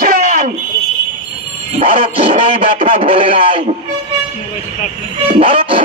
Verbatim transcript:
ভারত সেই ব্যাখ্যা ভোলে নাই। ভারত